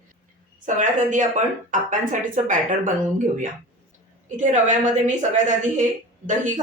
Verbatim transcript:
सगळ्यात आधी आपण आप्प्यांसाठीचं बॅटर बनवून घेऊया. इथे रव्यामध्ये मी सगळ्यात आधी हे दही